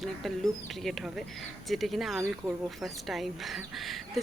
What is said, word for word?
একটা look create হবে, যেটা কিনা আমি করব ফার্স্ট টাইম। তো